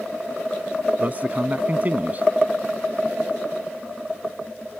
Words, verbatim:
Thus the combat continues.